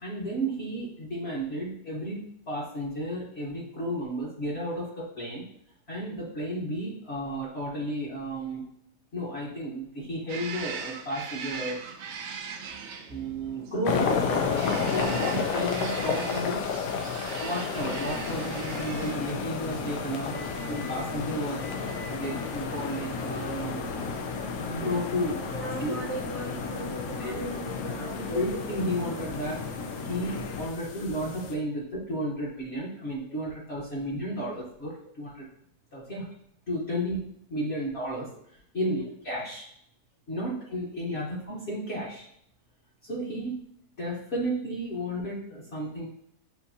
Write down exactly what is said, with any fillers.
And then he demanded every passenger, every crew members get out of the plane and the plane be uh, totally. Um, no, I think he held the uh, passenger um, crew members and the plane stopped to watch out what was the making was taken off. The passenger was again informed to go to see. The only thing he wanted that he wanted to launch the plane with the two hundred billion, I mean two hundred thousand million dollars or two hundred thousand to twenty million dollars in cash, not in any other forms, in cash. So he definitely wanted something